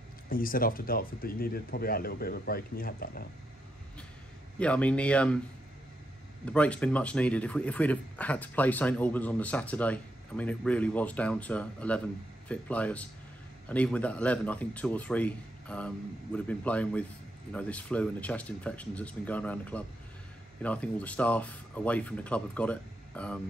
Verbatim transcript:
And you said after Dartford that you needed probably a little bit of a break, and you had that now. Yeah, I mean the um, the break's been much needed. If we if we'd have had to play St Albans on the Saturday, I mean it really was down to eleven fit players, and even with that eleven, I think two or three um, would have been playing with you know this flu and the chest infections that's been going around the club. You know, I think all the staff away from the club have got it. Um,